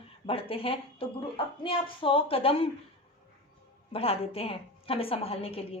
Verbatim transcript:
बढ़ते हैं तो गुरु अपने आप सौ कदम बढ़ा देते हैं हमें संभालने के लिए।